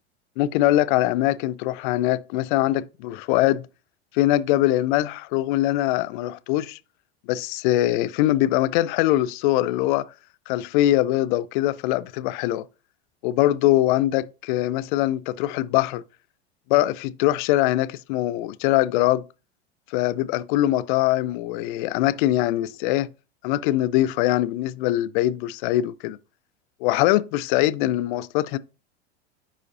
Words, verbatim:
ممكن اقول لك على اماكن تروحها هناك. مثلا عندك بور فؤاد، في هناك جبل الملح، رغم ان انا ما رحتوش، بس آه، في م- بيبقى مكان حلو للصور، اللي هو خلفية بيضة وكده، فلا بتبقى حلوة. وبرضو عندك آه، مثلا انت تروح البحر، بر- في تروح شارع هناك اسمه شارع الجراج، فبيبقى كله مطاعم وأماكن يعني، بس إيه، أماكن نظيفة يعني بالنسبة لبعيد بورسعيد وكده. وحلاوة بورسعيد إن المواصلات هنا.